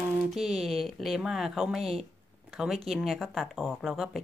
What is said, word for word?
ที่เลม่าเขาไม่เขาไม่กินไงเขาตัดออกเราก็ไป